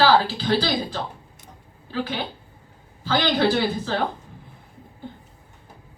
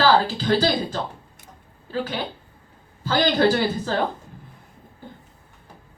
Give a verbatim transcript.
이렇게 결정이 됐죠. 이렇게 방향이 결정이 됐어요.